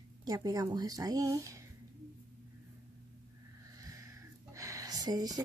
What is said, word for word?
Ya pegamos eso ahí. Se dice